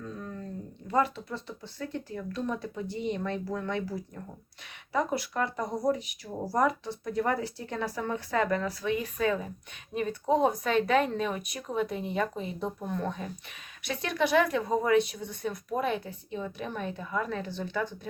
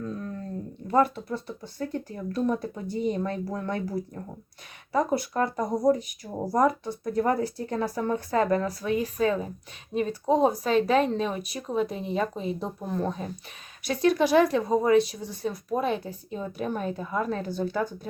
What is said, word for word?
варто просто посидіти і обдумати події майбутнього. Також карта говорить, що варто сподіватися тільки на самих себе, на свої сили. Ні від кого в цей день не очікувати ніякої допомоги. Шестірка жезлів говорить, що ви з усім впораєтесь і отримаєте гарний результат.